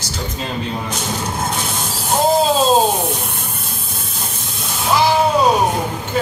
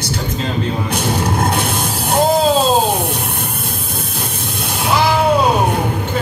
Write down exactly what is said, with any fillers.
It's gonna be one of those. Oh! Oh!